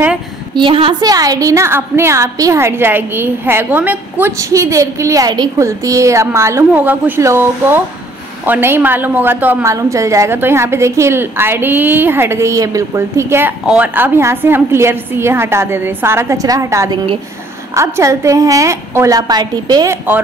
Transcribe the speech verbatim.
है। यहाँ से आईडी ना अपने आप ही हट जाएगी। हैगो में कुछ ही देर के लिए आईडी खुलती है, अब मालूम होगा कुछ लोगों को और नहीं मालूम होगा तो अब मालूम चल जाएगा। तो यहाँ पे देखिए आईडी हट गई है बिल्कुल, ठीक है। और अब यहाँ से हम क्लियर सी ये हटा दे रहे, सारा कचरा हटा देंगे। अब चलते हैं ओला पार्टी पे और